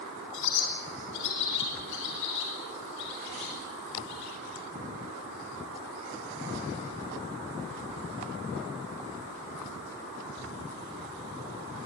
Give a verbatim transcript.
(no speech)